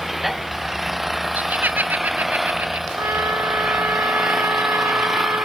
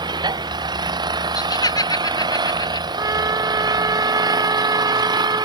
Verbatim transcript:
(no speech)